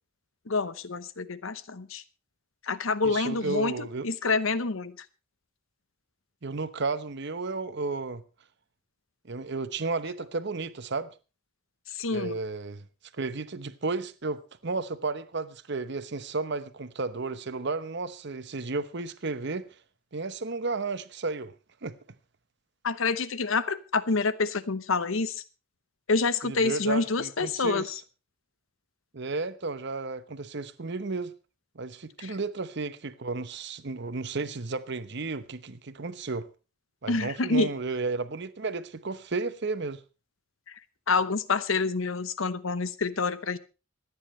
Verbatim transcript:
Gosto, gosto de escrever bastante. Acabo Isso lendo muito eu, e eu, escrevendo muito. eu, no caso meu, eu, eu, eu, eu tinha uma letra até bonita, sabe? Sim, É, escrevi, depois eu, nossa, eu parei quase de escrever assim, só mais no computador, celular. Nossa, esses dias eu fui escrever, pensa num garrancho que saiu. acredito que não é a pr- a primeira pessoa que me fala isso. Eu já De escutei isso de umas verdade, duas comigo aconteceu isso. pessoas. É, então, já aconteceu isso comigo mesmo. Mas fi- que letra feia que ficou. Não, s- não não sei se desaprendi, o que, que, que aconteceu. Mas não, fi- não, eu- era bonita minha letra, ficou feia, feia mesmo. Alguns parceiros meus, quando vão no escritório para